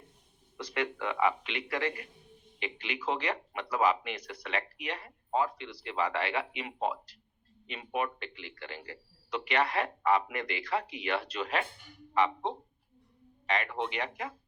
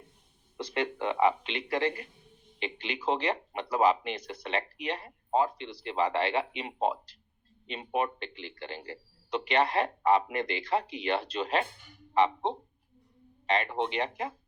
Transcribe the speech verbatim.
उस पर आप क्लिक करेंगे, एक क्लिक हो गया मतलब आपने इसे सेलेक्ट किया है और फिर उसके बाद आएगा इंपोर्ट। इंपोर्ट पे क्लिक करेंगे तो क्या है, आपने देखा कि यह जो है आपको ऐड हो गया। क्या